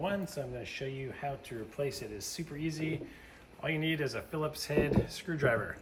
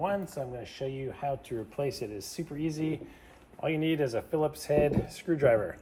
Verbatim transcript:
One, so I'm going to show you how to replace it. It's super easy. All you need is a Phillips head screwdriver.